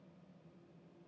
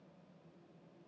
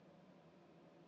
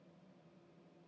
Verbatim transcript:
(no speech)